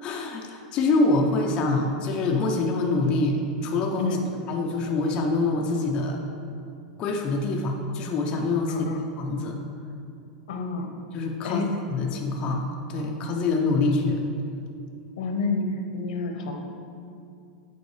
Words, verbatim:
其实我会想，就是目前这么努力，除了工作，嗯。还有就是我想拥有我自己的归属的地方，就是我想拥有自己的哦。房子。哦，就是靠自哎。己的情况，对，靠自己的努力去哇，那你你很好。